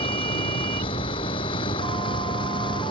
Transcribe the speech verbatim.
(no speech)